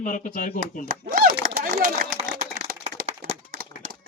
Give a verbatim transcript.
మరొకసారి కోరుకుంటాం.